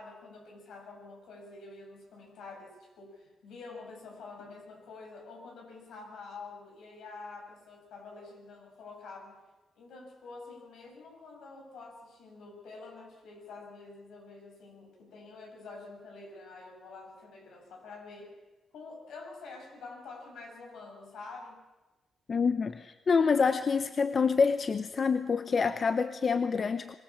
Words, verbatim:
quando eu pensava alguma coisa e eu ia nos comentários, tipo, via uma pessoa falando a mesma coisa, ou quando eu pensava algo e aí a pessoa que estava legendando colocava. Então, tipo, assim, mesmo quando eu tô assistindo pela Netflix, às vezes eu vejo, assim, que tem um episódio no Telegram, aí eu vou lá no Telegram só pra ver. Como, eu não sei, acho que dá um toque mais humano, sabe? Uhum. Não, mas eu acho que isso que é tão divertido, sabe? Porque acaba que é uma grande